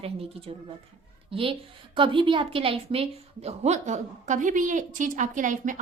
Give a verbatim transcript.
रहने की जरूरत है। ये कभी भी आपके लाइफ में हो, कभी भी ये चीज आपके लाइफ में